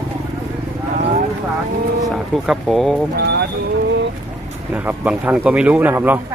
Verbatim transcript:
สาธุครับผมนะครับบางท่านก็ไม่รู้นะครับเนาะ